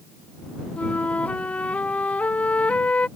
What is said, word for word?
(no speech)